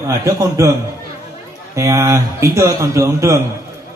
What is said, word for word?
ở trước con trường thì kính thưa toàn trưởng trường